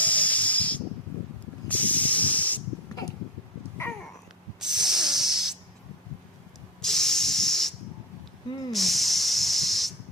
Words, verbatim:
Hmm.